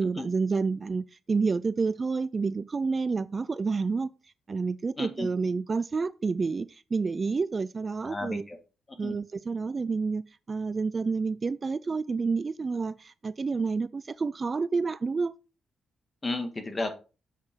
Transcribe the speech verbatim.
Ừ, bạn dần dần bạn tìm hiểu từ từ thôi, thì mình cũng không nên là quá vội vàng, đúng không? Mà là mình cứ từ Ừm, ừm. từ mình quan sát tỉ mỉ, mình để ý rồi sau À, đó mình rồi hiểu. Ừm, ừ, ừm. rồi sau đó rồi mình, ờ, ờ, dần dần rồi mình tiến tới thôi, thì mình nghĩ rằng là, à, cái điều này nó cũng sẽ không khó đối với bạn, đúng không? Ừm, thì thực ra